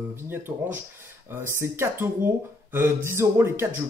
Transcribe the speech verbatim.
vignette orange. Euh, c'est quatre euros, euh, dix euros les quatre jeux.